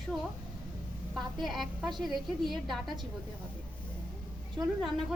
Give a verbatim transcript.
পাতে এক পাশে রেখে দিয়ে ডাটা চিবোতে হবে। চলুন রান্নাঘর